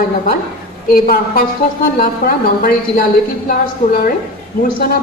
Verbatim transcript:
ধন্যবাদ। এইবাৰ ষষ্ঠ স্থান লাভ কৰা নলবাৰী জিলা লিটিল ফ্লাৱাৰ স্কুলৰে মূৰ্ছনা